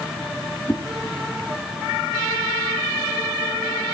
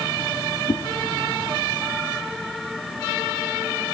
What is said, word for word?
(no speech)